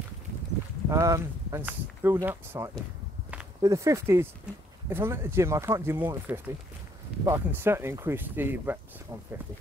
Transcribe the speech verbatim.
um, and build up slightly. With the fifties, if I'm at the gym, I can't do more than fifty, but I can certainly increase the reps on fifty.